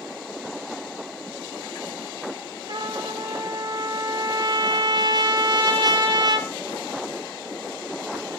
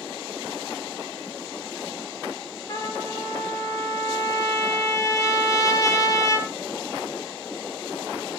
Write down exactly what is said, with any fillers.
(no speech)